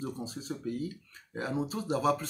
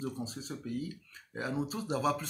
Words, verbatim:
de construire ce pays, et à nous tous d'avoir plus